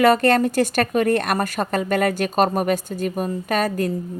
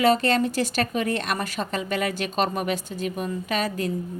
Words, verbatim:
ব্লগে আমি চেষ্টা করি আমার সকালবেলার যে কর্মব্যস্ত জীবনটা দিন